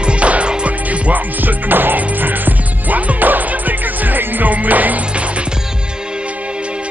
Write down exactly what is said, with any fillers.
While I'm sitting home, why the fuck you niggas hating on me?